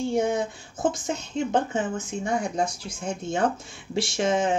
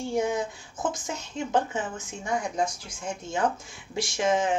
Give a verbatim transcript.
خبز صحي برك وسينا. هاد لاستيوس هاديه باش